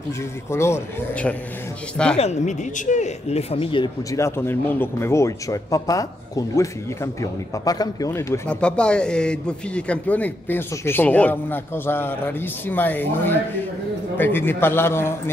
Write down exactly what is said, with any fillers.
Pugili di colore, eh, certo. Ci sta. Dugan mi dice le famiglie del pugilato nel mondo come voi, cioè papà con due figli campioni, papà campione e due figli. Ma papà e due figli campioni penso che Solo sia voi. Una cosa rarissima, e noi, perché ne parlarono